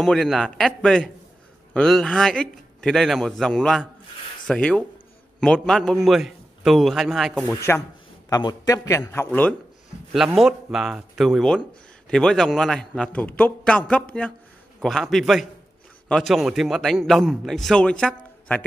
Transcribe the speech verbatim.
Một là ét pê hai ích thì đây là một dòng loa sở hữu một bát bốn mươi từ hai mươi hai cộng một trăm và một tiếp kèn họng lớn là mốt và từ mười bốn. Thì với dòng loa này là thuộc top cao cấp nhé của hãng Pivay. Nó cho một tiếng bass đánh đầm, đánh sâu, đánh chắc.